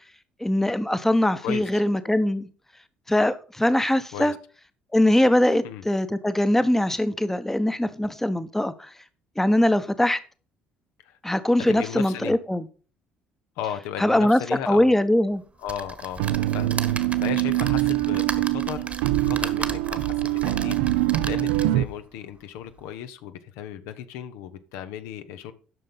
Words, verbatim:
إن م أصنّع فيه كويس. غير المكان ف فأنا كويس. حاسة إن هي بدأت إمم. تتجنّبني عشان كده، لإن إحنا في نفس المنطقة، يعني أنا لو فتحت هاكون في هتبقي نفس منافسة ليها. منطقتهم. آه، هتبقى هابقى المنافسة منافسة ليها أو قوية ليها. آه، آه، فاهمِك، فهي شايفة حَسِّت ب بالخطر خطر منِّك أو حَسِّت بتهديد، لإن أنتِ زي ما قُلتِ أنتِ شغلِك كويس وبتهتمي بالpackaging وبتعملي شغل